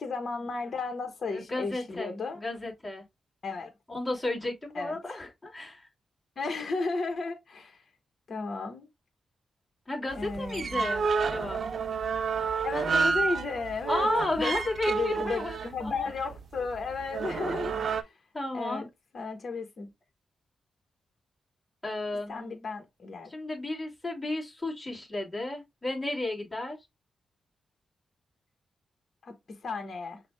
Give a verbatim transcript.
eski zamanlarda nasıl iş Gazete, erişiliyordu? gazete. Evet, Onu da söyleyecektim bu arada. evet. Tamam. Ha gazete Ee, miydi acaba? evet, öyleydi. Evet. Aa ben de Bir de bilmiyorum. haber yoktu. Evet. Tamam. Evet, sen açabilirsin. Bir Ee, sen bir ben ileride. Şimdi birisi bir suç işledi ve nereye gider? Hapishaneye.